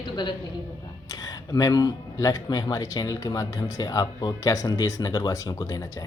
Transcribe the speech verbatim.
तो गलत नहीं होगा। मैम, लास्ट में हमारे चैनल के माध्यम से आप क्या संदेश नगरवासियों को देना चाहें?